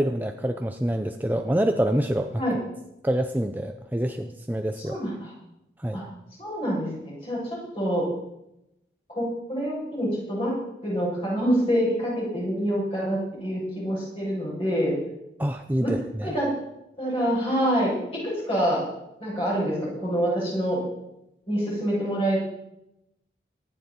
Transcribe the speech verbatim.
でもね、かかるかもしれないんですけど、まあ、慣れたらむしろはい。使いやすいんで、はい、ぜひお勧めですよ。そうなんだ。はい。あ、そうなんですね。じゃあちょっと、ここれを機にちょっと Mac の可能性にかけてみようかなっていう気もしてるので、あ、いいです Mac だね。ったら、はい。いくつか、なんかあるんですか？この私の、に勧めてもらえ